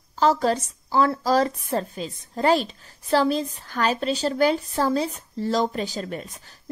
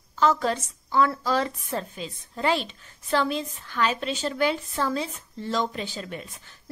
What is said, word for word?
occurs on Earth's surface, right? Some is high pressure belts, some is low pressure belts.